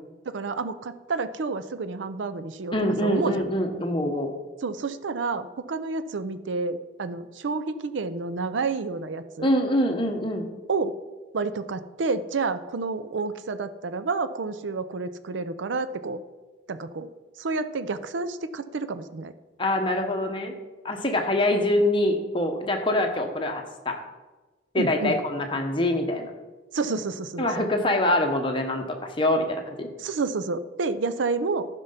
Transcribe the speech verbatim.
だからあもう買ったら今日はすぐにハンバーグにしようとかさ思うじゃん。思う。そうそしたら他のやつを見てあの消費期限の長いようなやつを割と買って、じゃあこの大きさだったらば今週はこれ作れるからってこうなんかこうそうやって逆算して買ってるかもしれない。ああなるほどね。足が速い順にこうじゃあこれは今日これは明日で大体こんな感じみたいな。そうそうそうそうそう。今副菜はあるものでなんとかしようみたいな感じ。そうそうそうそう。で野菜も